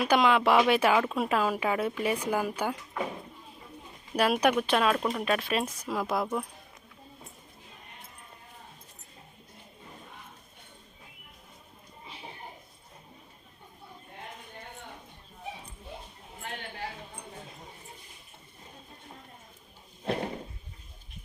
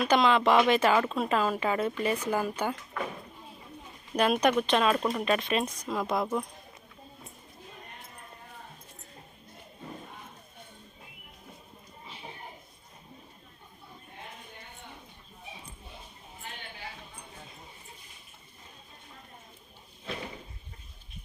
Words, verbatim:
అంతా మా బాబు అయితే ఆడుకుంటూ ఉంటాడు ఈ ప్లేస్లో అంతా. ఇదంతా కూర్చొని ఆడుకుంటుంటాడు ఫ్రెండ్స్ మా బాబు.